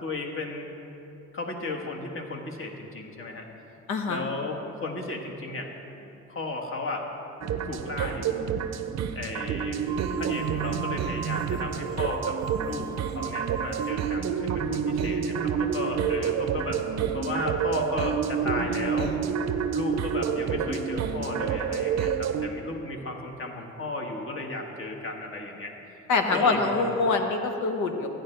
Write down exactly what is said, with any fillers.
ตัวเองเป็นเขาไปเจอคนที่เป็นคนพิเศษจริงๆใช่ไหมฮะอ่าฮะแล้วคนพิเศษจริงๆเนี่ยพ่อเขาอ่ะถูกฆ่าอยู่ไอ้พระเอกของเราก็เลยพยายามจะทำให้พ่อกับลูกของเขาเนี่ยมาเจอกันซึ่งเป็นคนพิเศษนะครับแล้วก็เออเขาก็แบบเพราะว่าพ่อก็จะตายแล้วลูกก็แบบยังไม่เคยเจอพ่อเลยอะไรอย่างเงี้ยครับแต่มีลูกมีความทรงจำของพ่ออยู่ก็เลยอยากเจอกันอะไรอย่างเงี้ยแต่ทั้งหมดทั้งมวลนี่ก็คือหุ่นยนต์